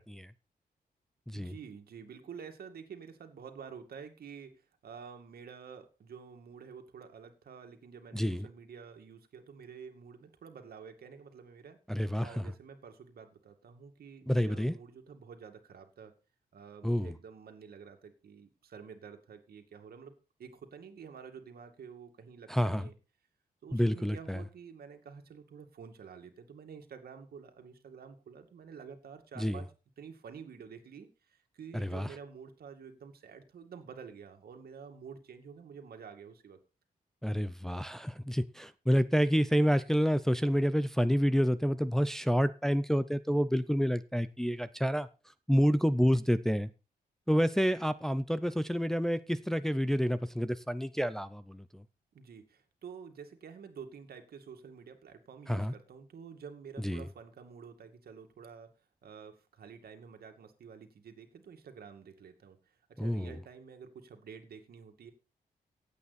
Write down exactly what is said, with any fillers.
नहीं है। जी। जी, जी, बिल्कुल ऐसा देखिए मेरे साथ बहुत बार होता है कि अ, मेरा जो मूड है वो थोड़ा अलग था, लेकिन जब मैंने जी। सोशल मीडिया यूज़ किया तो मेरे मूड में थोड़ा बदलाव आया। कहने का मतलब है मेरा अरे अ, वाह! जैसे मैं परसों की बात बताता हूँ कि बताइए, मेरा बताइए। मूड जो था बहुत ज़्यादा ख़राब था। अ, मुझे ओह! एकदम मन नहीं लग रहा था कि सर में दर्द था कि ये क्या हो रहा है? मतलब एक होता नहीं है कि हमारा जो दिमाग है वो कहीं हाँ, लगता नहीं हाँ। है। तो उस दिन बिल्कुल क्या लगता हुआ है। कि मैंने कहा चलो थोड़ा फ़ोन चला लेते हैं, तो मैंने इंस्टाग्राम खोला। अब इंस्टाग्राम खोला तो मैंने लगातार जी। चार पाँच इतनी फ़नी वीडियो देख ली कि अरे जो वाह! मेरा मूड था, जो एकदम सैड था, वो एकदम बदल गया और मेरा मूड चेंज हो गया, मुझे मज़ा आ गया उसी वक़्त। अरे वाह! जी, मुझे लगता है कि सही में आजकल ना सोशल मीडिया पे जो फ़नी वीडियोज़ होते हैं मतलब बहुत शॉर्ट टाइम के होते हैं, तो वो बिल्कुल मुझे लगता है कि एक अच्छा ना मूड को बूस्ट देते हैं। तो वैसे आप आमतौर पे सोशल मीडिया में किस तरह के वीडियो देखना पसंद करते हैं, फ़नी के अलावा बोलूँ तो? जी, तो जैसे क्या है मैं दो तीन टाइप के सोशल मीडिया प्लेटफ़ॉर्म हाँ, यूज़ हाँ। करता हूँ। तो जब मेरा थोड़ा जी, फ़न का मूड होता है कि चलो थोड़ा अ, खाली टाइम में मज़ाक मस्ती वाली चीज़ें देखें तो इंस्टाग्राम देख लेता हूँ। अच्छा, ओह! रियल टाइम में अगर कुछ अपडेट देखनी होती है